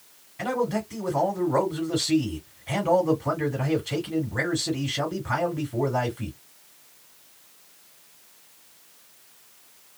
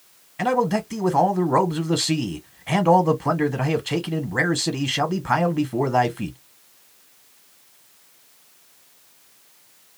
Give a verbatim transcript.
And I will deck thee with all the robes of the sea, and all the plunder that I have taken in rare cities shall be piled before thy feet.